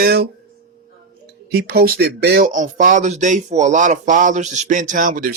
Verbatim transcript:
He posted bail on Father's Day for a lot of fathers to spend time with their